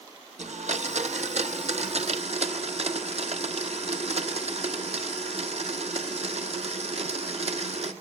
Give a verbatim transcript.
(no speech)